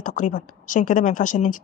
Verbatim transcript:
تقريبا، عشان كده ما ينفعش ان انت